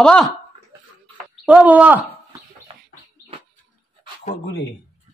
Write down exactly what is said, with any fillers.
বাবা ও বাবা কই